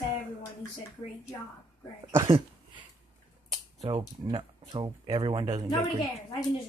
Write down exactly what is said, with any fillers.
everyone. He said, "Great job, Greg." so no, so everyone doesn't. Nobody get cares. I can just.